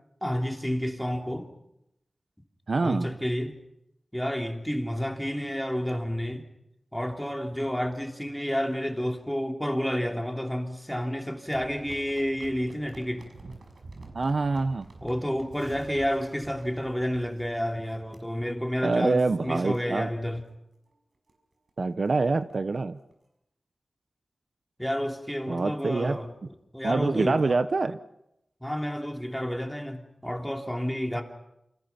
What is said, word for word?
अरिजीत सिंह के सॉन्ग को हाँ। कॉन्सर्ट के लिए। यार इतनी मजा की नहीं है यार उधर हमने। और तो और जो अरिजीत सिंह ने यार मेरे दोस्त को ऊपर बुला लिया था, मतलब हमसे हमने सबसे आगे की ये ली थी ना टिकट। हाँ हाँ हाँ हाँ। वो तो ऊपर जाके यार उसके साथ गिटार बजाने लग गया यार यार वो तो मेरे को मेरा अरे चांस मिस भाई हो गया यार साहब, उधर। तगड़ा यार तगड़ा। यार उसके बहुत सही यार। मतलब यार तुम्हारा वो दोस्त तो गिटार बजाता है? हाँ मेरा दोस्त गिटार बजाता है ना। और तो और सॉन्ग भी गा